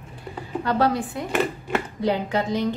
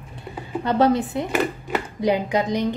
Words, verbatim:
अब हम इसे ब्लेंड कर लेंगे।